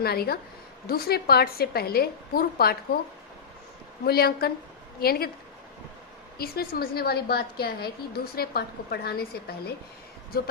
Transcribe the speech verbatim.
नारिका दूसरे पाठ से पहले पूर्व पाठ को मूल्यांकन, यानी कि इसमें समझने वाली बात क्या है कि दूसरे पाठ को पढ़ाने से पहले जो